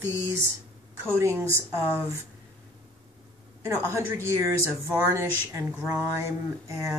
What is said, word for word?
these coatings of, you know, a hundred years of varnish and grime and